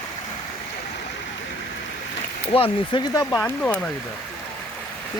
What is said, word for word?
ও নিচে কিতা বান্ধ না কিতা